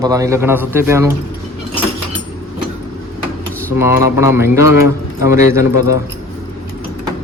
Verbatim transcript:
ਪਤਾ ਨਹੀਂ ਲੱਗਣਾ ਸੁੱਤੇ ਪਿਆ ਨੂੰ। ਸਮਾਨ ਆਪਣਾ ਮਹਿੰਗਾ ਹੈਗਾ, ਅੰਗਰੇਜ਼ ਤੈਨੂੰ ਪਤਾ